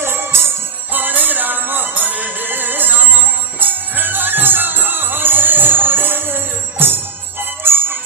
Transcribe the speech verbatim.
(no speech)